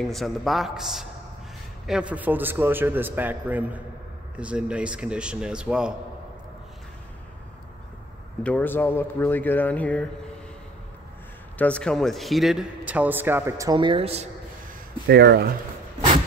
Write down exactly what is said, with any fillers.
on the box. And for full disclosure, this back rim is in nice condition as well. Doors all look really good on here. Does come with heated telescopic tow mirrors. They are a